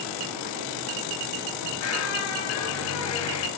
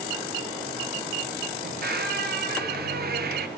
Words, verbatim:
(no speech)